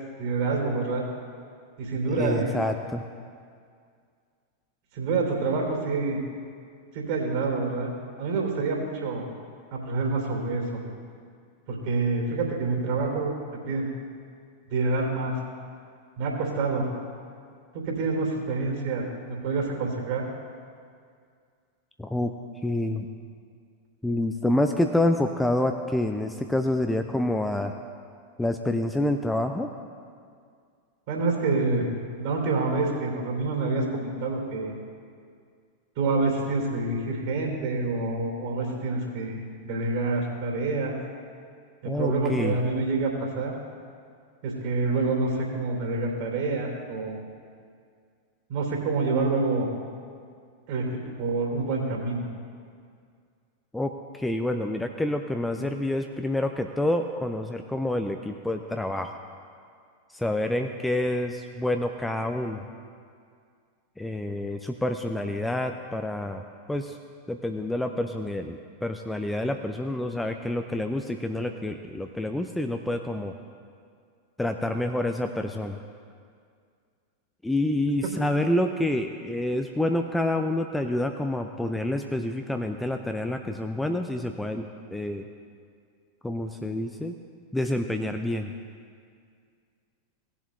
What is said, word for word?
y Erasmus, ¿verdad? Y sin duda, Exacto. sin duda tu trabajo sí, sí te ha ayudado, ¿verdad? A mí me gustaría mucho aprender más sobre eso, porque fíjate que en mi trabajo me piden liderar más. Me ha costado. Tú que tienes más experiencia, ¿me podrías aconsejar? Ok, listo. Más que todo enfocado a que en este caso sería como a la experiencia en el trabajo. Bueno, es que la última vez que nos reunimos me habías comentado que tú a veces tienes que dirigir gente o, o a veces tienes que delegar tareas. El Ok, problema que a mí me llega a pasar es que luego no sé cómo delegar tareas o no sé cómo llevar luego el equipo por un buen camino. ok, bueno, mira que lo que me ha servido es primero que todo conocer como el equipo de trabajo, saber en qué es bueno cada uno, eh, su personalidad para, pues, dependiendo de la personalidad, personalidad de la persona, uno sabe qué es lo que le gusta y qué no es lo que, lo que le gusta y uno puede como tratar mejor a esa persona. Y Esto saber lo que es bueno cada uno te ayuda como a ponerle específicamente la tarea en la que son buenos y se pueden, eh, como se dice, desempeñar bien.